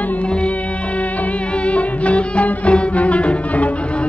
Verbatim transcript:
(no speech)